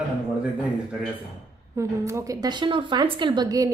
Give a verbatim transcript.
ನನಗೆ ಹೊಡೆದಿದ್ದೆ ಇದು ಕರಿಯ cinema. Okay, Darshan ಅವ್ರ ಫ್ಯಾನ್ಸ್ಗಳ ಬಗ್ಗೆ